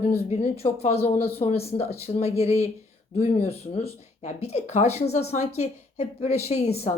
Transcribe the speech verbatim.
birinin çok fazla ona sonrasında açılma gereği duymuyorsunuz. Ya bir de karşınıza sanki hep böyle şey insan